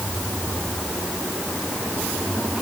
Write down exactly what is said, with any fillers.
(no speech)